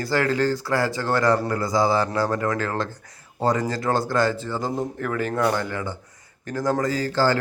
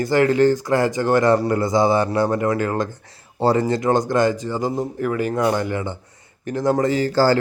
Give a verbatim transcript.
ഈ സൈഡിൽ സ്ക്രാച്ചൊക്കെ വരാറുണ്ടല്ലോ സാധാരണ മറ്റേ വണ്ടികളിലൊക്കെ, ഉരഞ്ഞിട്ടുള്ള സ്ക്രാച്ച്, അതൊന്നും ഇവിടെയും കാണാനില്ല കേട്ടോ. പിന്നെ നമ്മുടെ ഈ കാല്